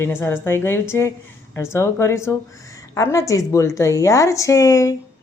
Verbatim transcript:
એને સરસ થઈ ગયું છે. સર્વ કરીશું. આપના ચીઝ બોલ તૈયાર છે.